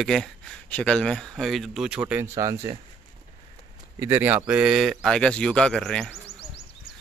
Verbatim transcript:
के शक्ल में। ये जो दो छोटे इंसान से इधर यहाँ पे आई गेस योगा कर रहे हैं।